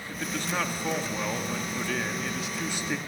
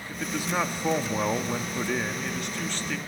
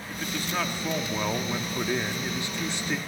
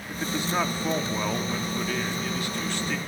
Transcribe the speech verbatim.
If it does not foam well when put in, it is too sticky.